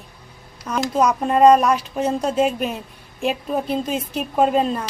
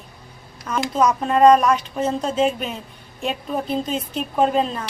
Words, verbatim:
কিন্তু আপনারা লাস্ট পর্যন্ত দেখবেন, একটুও কিন্তু স্কিপ করবেন না।